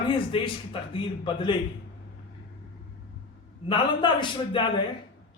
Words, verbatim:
इस देश की तकदीर बदलेगी। नालंदा विश्वविद्यालय